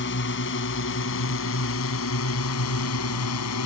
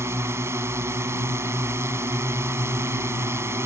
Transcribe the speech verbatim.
(no speech)